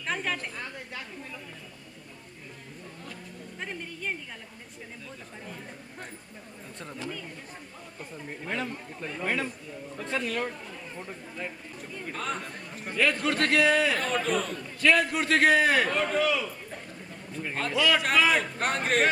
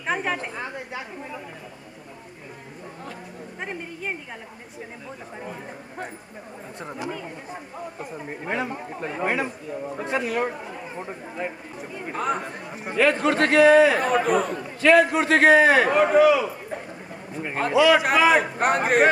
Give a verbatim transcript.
कल जाते अरे मेरी ये मैडम मैडम చేతి గుర్తుకి చేతి గుర్తుకి ఓట్ కాంగ్రెస్